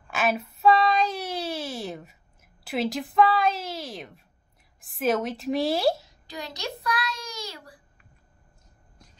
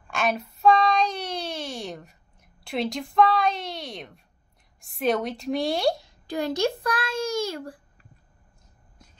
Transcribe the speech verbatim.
and five. twenty-five. Say with me. twenty-five.